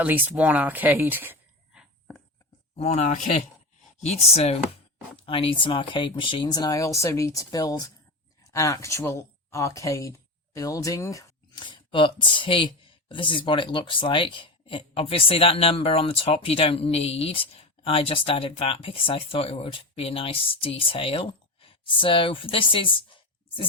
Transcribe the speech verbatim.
at least one arcade. One arcade. So I need some arcade machines, and I also need to build an actual arcade building. But hey, this is what it looks like. It, obviously, that number on the top you don't need. I just added that because I thought it would be a nice detail. So this is